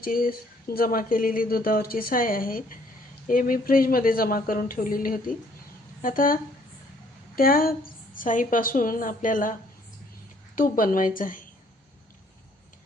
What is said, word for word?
ची जमा केलेली दुधावरची साय आहे, हे मी फ्रीजमध्ये जमा करून ठेवलेली होती. आता त्या साईपासून आपल्याला तूप बनवायचं आहे.